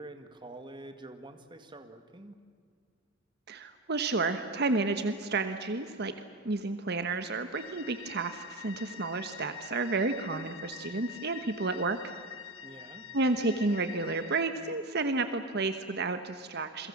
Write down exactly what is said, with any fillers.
in college or once they start working? Well, sure. Time management strategies like using planners or breaking big tasks into smaller steps are very common for students and people at work. Yeah. And taking regular breaks and setting up a place without distraction